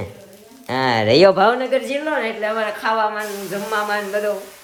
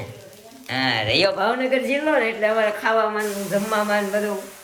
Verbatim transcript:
હા રહ્યો ભાવનગર જિલ્લો ને એટલે અમારે ખાવામાં જમવામાં બધું